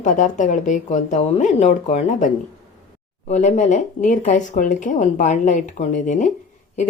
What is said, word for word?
ಪದಾರ್ಥಗಳು ಬೇಕು ಅಂತ ಒಮ್ಮೆ ನೋಡ್ಕೊಳ್ಳೋಣ ಬನ್ನಿ. ಒಲೆ ಮೇಲೆ ನೀರು ಕಾಯಿಸ್ಕೊಳ್ಳಿಕ್ಕೆ ಒಂದು ಬಾಣಲೆ ಇಟ್ಕೊಂಡಿದ್ದೀನಿ. ಇದು